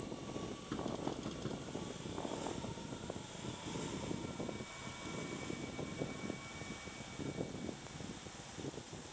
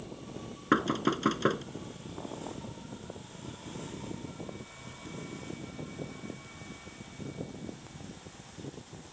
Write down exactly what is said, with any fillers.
(no speech)